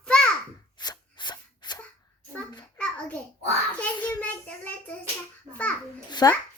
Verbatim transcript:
F. F, F, F. F. No, okay. Can you make the letter F? F.